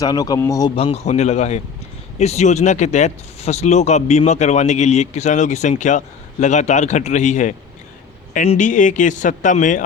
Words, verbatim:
किसानों का मोह भंग होने लगा है। इस योजना के तहत फसलों का बीमा करवाने के लिए किसानों की संख्या लगातार घट रही है। एन डी ए के सत्ता में